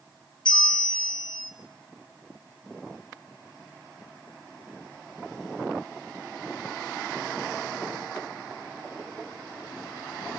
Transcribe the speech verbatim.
(no speech)